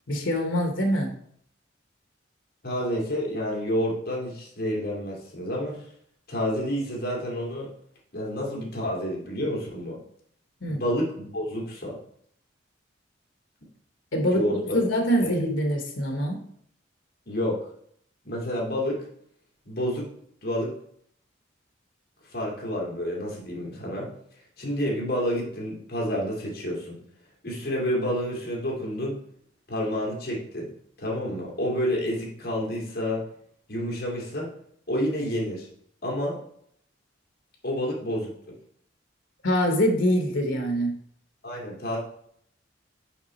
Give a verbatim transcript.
Bir şey olmaz değil mi? Taze yani yoğurttan hiç zehirlenmezsiniz ama taze değilse zaten onu, yani nasıl bir tazelik biliyor musun bu? Hı. Balık bozuksa E balık bulsa yoğurtla zaten zehirlenirsin ama. yok. Mesela balık bozuk balık farkı var, böyle nasıl diyeyim sana. Şimdi diyelim ki balığa gittin, pazarda seçiyorsun. Üstüne böyle balığın üstüne dokundun, parmağını çekti. Tamam mı? O böyle ezik kaldıysa, yumuşamışsa o yine yenir. Ama o balık bozuktur. Taze değildir yani. Aynen ta